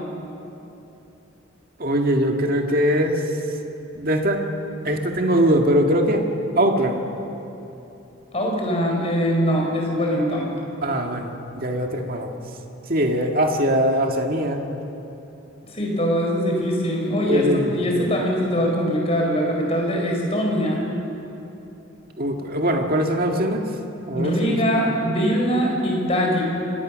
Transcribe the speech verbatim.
Oye, yo creo que es... De esta, esta tengo duda, pero creo que Auckland. Auckland, eh, no, es Wellington. Ah, bueno, ya veo tres manos. Sí, Asia, Oceanía. Sí, todo eso es difícil. Oye, esto, y esto también se te va a complicar. La capital de Estonia. Uh, bueno, ¿cuáles son las opciones? A ver si- Riga, Vilna y Tallinn.